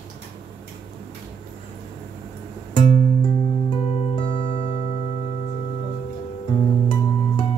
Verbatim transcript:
(no speech)